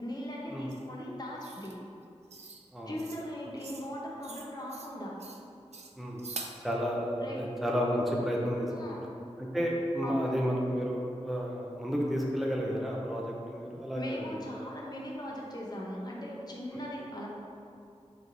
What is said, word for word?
నీళ్ళన్నీ హ్మ్. తీసుకొని దాచుద్ది. అవును. జీవితంలో ఏంటి వాటర్ ప్రాబ్లమ్ రాకుండా. హ్మ్. చాలా రేపు చాలా మంచి ప్రయత్నం చేశారు. ఆ! అంటే మా అప్ అది మనం మీరు ఆహ్, ముందుకు తీసుకెళ్ళగలిగారా ఆ ప్రాజెక్ట్‌ని మీరు? అలాగే మేము చాలా మినీ ప్రాజెక్ట్ చేసాము. అంటే హ్మ్. చిన్నది అలా